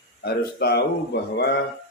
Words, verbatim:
harus tahu bahwa